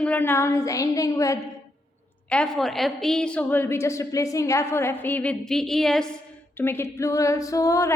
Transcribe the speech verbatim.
singular noun is ending with F or F E, so we'll be just replacing F or F E with V E S to make it plural. So